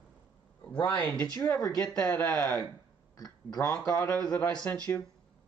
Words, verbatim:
Ryan, did you ever get that uh, Gronk auto that I sent you?